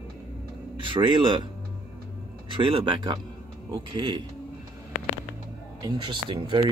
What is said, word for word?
Trailer. Trailer backup. Okay. Interesting. Very